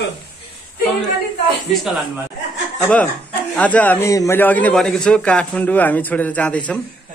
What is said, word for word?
अब आज हामी मैले अघि नै भनेको छु काठमाडौँ हामी छोडेर जाँदैछौँ।